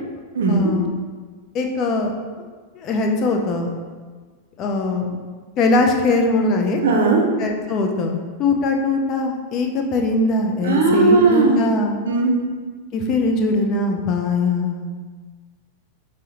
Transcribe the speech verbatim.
अ, हं. एक अ, ह्यांचं होतं अ, कैलाश खेर म्हणून आहेत. हां. त्यांचं होतं. टूटा टूटा एक परिंदा ऐसे हां. टूटा हं. कि फिर जुड ना पाया.